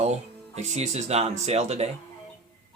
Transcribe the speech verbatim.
Oh, Excuses not on sale today.